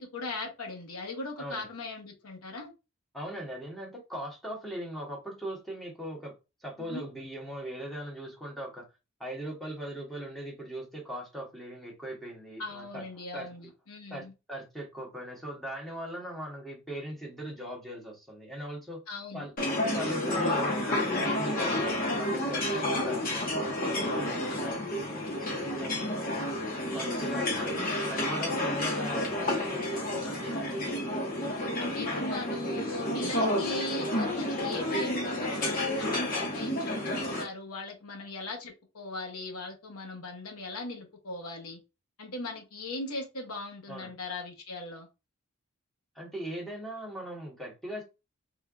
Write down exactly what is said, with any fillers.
పరిస్థితి కూడా ఏర్పడింది. అది గూడా ఒక అవునండి. కారణమై ఉండొచ్చంటారా? అవునండి. అదేంటంటే కాస్ట్ ఆఫ్ లివింగ్ ఒకప్పుడు చూస్తే మీకు ఒక సపోజ్ హుహు. ఒక బియ్యమో వేరేదేమన్నా జూసుకుంటే ఒక ఐదు రూపాయలు, పది రూపాయలు ఉండేది. ఇప్పుడు జూస్తే కాస్ట్ ఆఫ్ లివింగ్ ఎక్కువైపోయింది. ఆహ్, ఖర్ అవునండి. అవును. ఖర్చు హ్మ్. ఖర్ ఖర్చెక్కువైపోయినాయి. సో, దాని వలన మనకి పేరెంట్స్ ఇద్దరు జాబ్ జేయాల్సొస్తుంది. అండ్ ఆల్సో అవును. వాళ్ళ వాళ్ళిద్దరిలో ఇద్దరు ఫ్యామిలీస్ ఉంటాయి. వాళ్ళిద్దరిది ఒక వాళ్ళ పిల్లలుంటారు. అది గూడా పిల్లల అంటే ఇప్పుడు మనము పిల్లలకి అసలు ఏ టైంలో మనము ఫోను కేటాయించాలంటారు? వాళ్ళకి మనం ఎలా చెప్పుకోవాలి? వాళ్ళతో మనం బంధం ఎలా నిలుపుకోవాలి? అంటే మనకి ఏం చేస్తే అవునండి. బావుంటుందంటారు ఆ విషయాల్లో? అంటే ఏదైనా మనం గట్టిగా